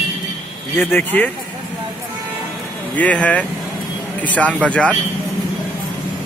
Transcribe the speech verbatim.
ये देखिए, ये है किसान बाजार।